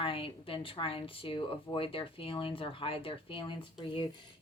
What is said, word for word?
been trying to avoid their feelings or hide their feelings for you.